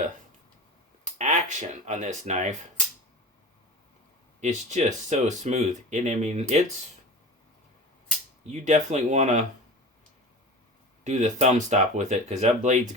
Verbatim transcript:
action on this knife is just so smooth. And I mean, it's, you definitely want to do the thumb stop with it, because that blade's